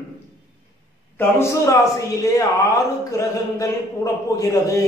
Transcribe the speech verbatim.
தனுசு ராசியிலே ஆறு கிரகங்கள் கூட போகிறது.